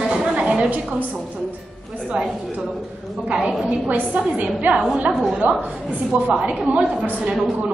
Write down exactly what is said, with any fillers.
National Energy Consultant, questo è il titolo, ok? Quindi questo ad esempio è un lavoro che si può fare, che molte persone non conoscono.